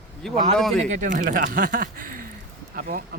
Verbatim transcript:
ഈ കൊണ്ടുപോകാൻ അപ്പോൾ